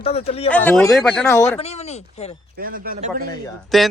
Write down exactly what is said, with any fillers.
ਤਾਂ ਚੱਲੀ ਆ ਦੋ ਦੇ ਪਟਣਾ ਹੋਰ ਆਪਣੀ ਵੀ ਨਹੀਂ ਫਿਰ ਤਿੰਨ ਤਿੰਨ ਪਟਣੇ ਯਾਰ ਤਿੰਨ